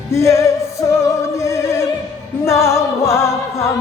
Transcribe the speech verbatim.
예수님 나와 함께